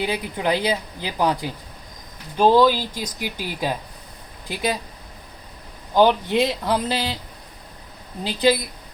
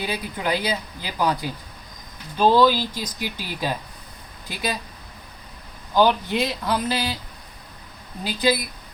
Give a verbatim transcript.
तीरे की चौड़ाई है ये पाँच इंच, दो इंच इसकी टीक है, ठीक है। और ये हमने नीचे